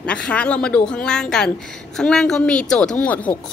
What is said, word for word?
นะคะเรามาดูข้างล่างกันข้างล่างเขามีโจทย์ทั้งหมดหก